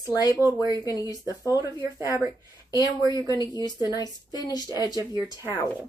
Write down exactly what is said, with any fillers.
It's labeled where you're going to use the fold of your fabric and where you're going to use the nice finished edge of your towel.